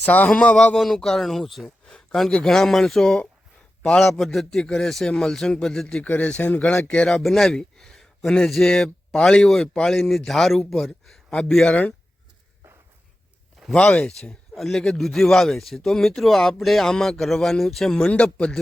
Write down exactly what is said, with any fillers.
સાહમાં વાવવાનું કારણ શું છે? કારણ કે ઘણા માણસો પાળા પદ્ધતિ કરે છે, મલસંગ પદ્ધતિ કરે છે અને ઘણા કેરા બનાવી અને જે પાળી હોય પાળીની ધાર ઉપર આ બિયારણ વાવે છે, એટલે કે દૂધી વાવે છે. તો મિત્રો આપણે આમાં કરવાનું છે મંડપ પદ્ધતિ.